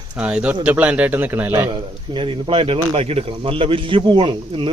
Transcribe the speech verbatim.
ഇത് ഒറ്റ പ്ലാന്റ് ആയിട്ട് നിൽക്കണല്ലേ. പ്ലാന്റുകൾ ഉണ്ടാക്കി എടുക്കണം. നല്ല വലിയ പൂവാണ്. ഇന്ന്